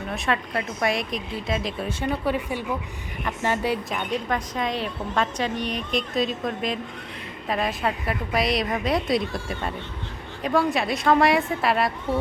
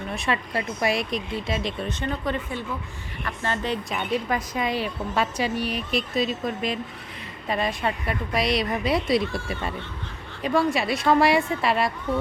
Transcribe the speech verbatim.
Shortcut উপায়ে cake দুইটা ডেকোরেশনও করে ফেলবো। আপনাদের যাদের বাসায় এরকম বাচ্চা নিয়ে কেক তৈরি করবেন তারা শর্টকাট উপায়ে এভাবে তৈরি করতে পারেন, এবং যাদের সময় আছে তারা খুব